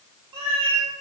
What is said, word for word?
(no speech)